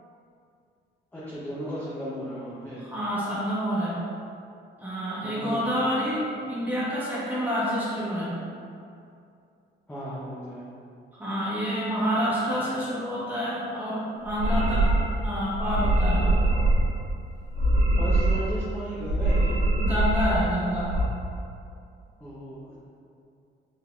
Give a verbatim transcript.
अच्छा, दोनों का संगम हो रहा है वहाँ पे। हाँ, संगम हो रहा है। अ, ये हाँ गोदावरी इंडिया का सेकंड लार्जेस्ट रिवर है। हाँ हाँ, वो तो है। हाँ, ये महाराष्ट्र से शुरू होता है और आंध्रा तक अ, पार होता है। फर्स्ट लार्जेस्ट कौन है, गंगा है क्या? गंगा है, गंगा। ओहो।